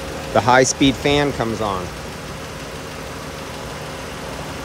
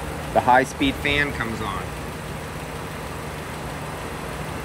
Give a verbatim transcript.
The high-speed fan comes on.